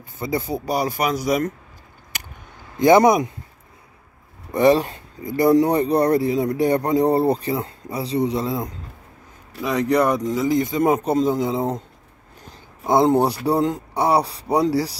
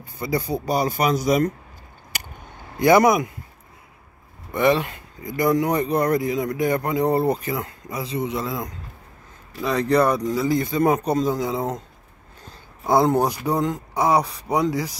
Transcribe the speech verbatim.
for the football fans them. Yeah, man. Well, you don't know it go already, you know. I'm there upon the whole work, you know, as usual, you know. Like garden, the leaf, the man come down, you know. Almost done half on this.